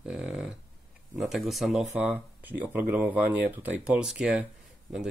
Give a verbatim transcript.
na tego Sanofa, czyli oprogramowanie tutaj polskie. Będę